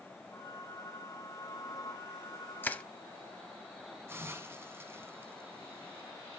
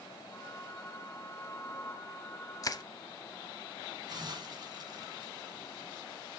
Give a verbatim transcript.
(no speech)